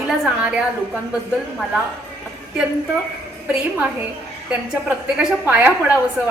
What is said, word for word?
ला जाणाऱ्या लोकांबद्दल मला अत्यंत प्रेम आहे. त्यांच्या प्रत्येकाच्या पाया पडावंसं